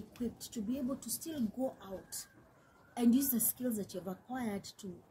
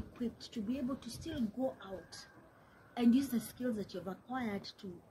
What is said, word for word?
equipped to be able to still go out and use the skills that you've acquired to